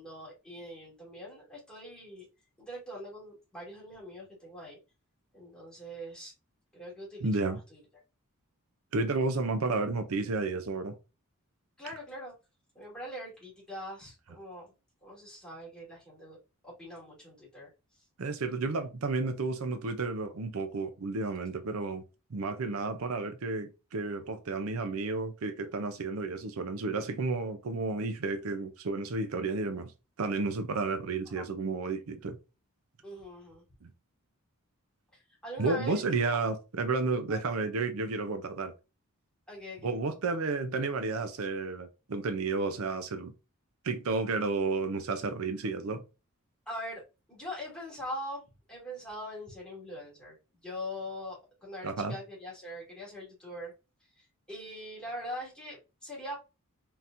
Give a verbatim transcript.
Y también estoy interactuando con varios de mis amigos que tengo ahí. Entonces, creo que utilizo Ya. más Twitter. Twitter lo usas más para ver noticias y eso, ¿verdad? Claro, claro. También para leer críticas, como, como se sabe que la gente opina mucho en Twitter. Es cierto, yo ta- también estuve usando Twitter un poco últimamente, pero más que nada para ver qué, qué postean mis amigos, qué, qué están haciendo y eso suelen subir, así como, como dije, que suben sus historias y demás. También no sé para ver reels y eso como vos dijiste. Ujú, ujú. ¿Alguna Vos, vos vez? serías, esperando, déjame, yo, yo quiero contratar. Ok, ¿Vos, ok. vos te, te animarías a hacer contenido, o sea, hacer TikToker o no sé, hacer reels y eso? A ver, yo he pensado, he pensado en ser influencer. Yo cuando era chica Ajá. quería ser, quería ser youtuber. Y la verdad es que sería